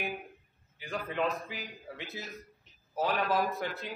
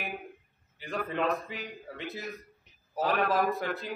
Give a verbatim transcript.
is a philosophy which is all about searching